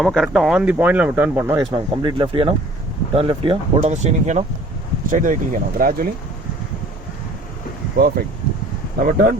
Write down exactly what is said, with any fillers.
நம்ம கரெக்டாக on the பாயிண்ட்ல நம்ம டர்ன் பண்ணோம். Yes ma'am, complete left here now, turn left here, hold on the steering here now, straight the vehicle here now, gradually, perfect. நம்ம turn